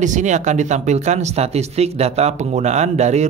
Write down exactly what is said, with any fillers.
Di sini akan ditampilkan statistik data penggunaan dari